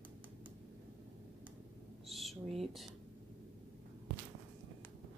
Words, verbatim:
Sweet.